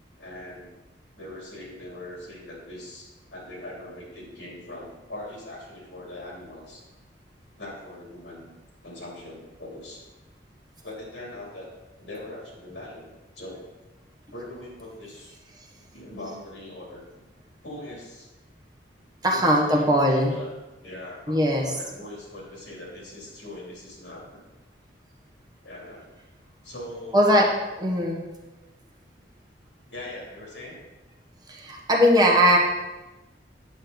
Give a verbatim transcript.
and they were saying they were saying that this anti-venom came from parties actually for the animals, not for human consumption purpose. But it turned out that they were actually valid. So where do we put this boundary, or who is accountable? Yeah. Yes. Who is going to say that this is true and this is not? Yeah. So. Well, that. Mm-hmm. Yeah, yeah. You were saying? I mean, yeah. Uh,